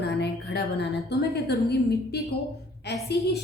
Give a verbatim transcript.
बनाना है, घड़ा बनाना है, तो मैं क्या करूँगी, मिट्टी को ऐसी ही